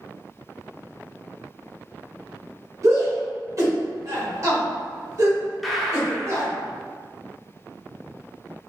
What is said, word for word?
(no speech)